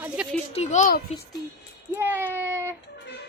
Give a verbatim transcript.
আজকে ফিস্টি গো ফিস্টি ইয়ে